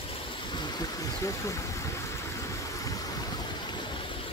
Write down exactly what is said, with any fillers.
пятьсот